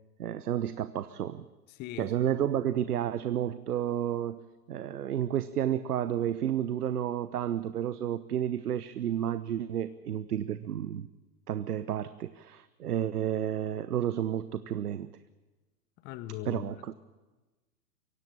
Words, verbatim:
eh, se no ti scappa il sonno. Cioè, se Sì, non è roba che ti piace molto, eh, in questi anni qua dove i film durano tanto, però sono pieni di flash di immagini inutili per mm, tante parti, eh, loro sono molto più lenti. Però allora, ecco.